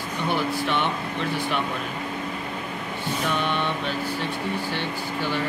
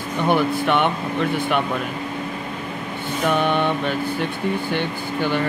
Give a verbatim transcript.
hold stop. Where's the stop button? Stop at sixty-six kilohertz.